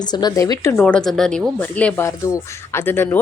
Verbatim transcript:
ದಯವಿಟ್ಟು ನೋಡೋದನ್ನು ನೀವು ಮರಿಲೇಬಾರ್ದು. ಅದನ್ನು ನೋಡಿ